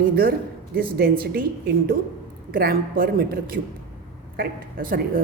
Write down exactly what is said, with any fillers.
either this density into gram per meter cube, correct? Uh, sorry. Uh,